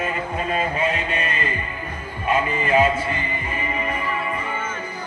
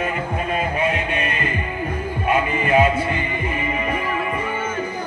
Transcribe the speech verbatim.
এখনো হয়নি, আমি আছি।